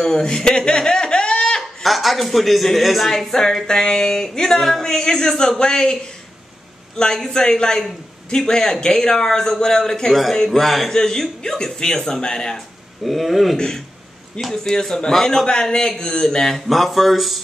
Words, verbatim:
I, I can put this in the essence. Like certain things, you know yeah. what I mean? It's just a way, like you say, like people have gaydars or whatever the case right, may be. Right. It's just you, you can feel somebody out. Mm. You can feel somebody. My, Ain't nobody that good now. My first.